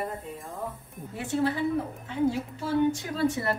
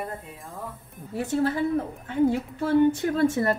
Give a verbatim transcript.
돼요. 이게 지금 한, 한 육 분, 칠 분 지났